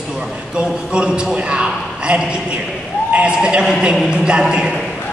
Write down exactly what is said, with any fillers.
store. Go, go to the toy aisle. I had to get there. Ask for everything when you got there.